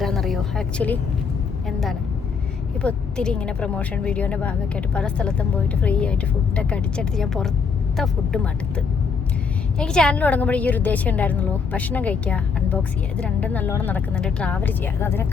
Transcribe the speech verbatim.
എന്താണെന്നറിയോ, ആക്ച്വലി എന്താണ് ഇപ്പോൾ ഒത്തിരി ഇങ്ങനെ പ്രൊമോഷൻ വീഡിയോൻ്റെ ഭാഗമൊക്കെ ആയിട്ട് പല സ്ഥലത്തും പോയിട്ട് ഫ്രീ ആയിട്ട് ഫുഡൊക്കെ അടിച്ചെടുത്ത് ഞാൻ പുറത്തെ ഫുഡ് മടുത്ത്. എനിക്ക് ചാനൽ തുടങ്ങുമ്പോൾ ഈ ഒരു ഉദ്ദേശം ഉണ്ടായിരുന്നുള്ളൂ, ഭക്ഷണം കഴിക്കുക, അൺബോക്സ് ചെയ്യുക, ഇത് രണ്ടും നല്ലോണം നടക്കുന്നുണ്ട്, ട്രാവൽ ചെയ്യുക, അത് അതിനെ